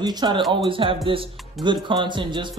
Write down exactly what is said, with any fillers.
We try to always have this good content just for